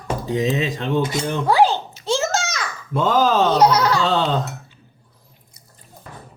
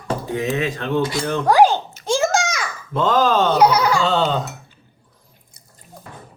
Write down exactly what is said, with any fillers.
예, 잘 먹을게요. 어이, 이거 봐. 뭐? 아.